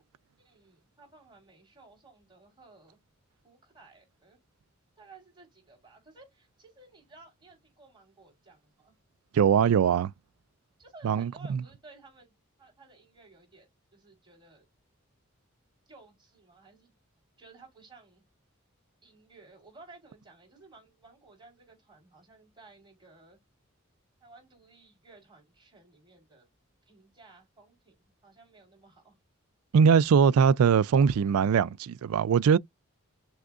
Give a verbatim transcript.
嗯，胖胖团、美秀、宋德赫、福凯尔，大概是这几个吧。可是其实你知道，你有听过芒果酱吗？有啊有啊，就是芒很多人不是对他们他他的音乐有一点就是觉得幼稚吗？还是觉得他不像音乐？我不知道该怎么讲哎、欸。就是芒芒果酱这个团好像在那个台湾独立乐团圈里面的评价风评好像没有那么好。应该说它的风评蛮两极的吧。我觉得